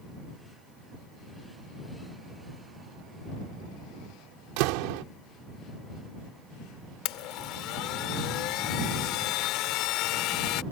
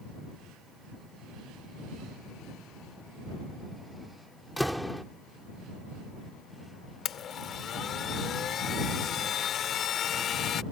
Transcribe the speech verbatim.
(no speech)